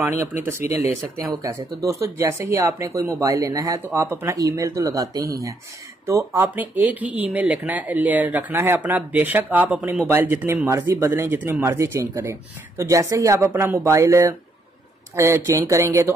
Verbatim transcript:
पुरानी अपनी तस्वीरें ले सकते हैं। वो कैसे? तो दोस्तों जैसे ही आपने कोई मोबाइल लेना है तो आप अपना ईमेल तो लगाते ही हैं, तो आपने एक ही ईमेल लिखना रखना है अपना। बेशक आप अपने मोबाइल जितने मर्जी बदलें, जितने मर्जी चेंज करें, तो जैसे ही आप अपना मोबाइल चेंज करेंगे तो